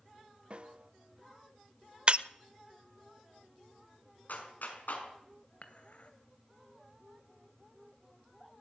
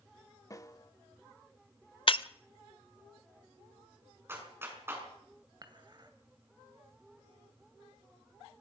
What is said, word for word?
(no speech)